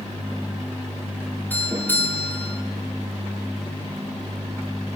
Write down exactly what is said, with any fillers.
(no speech)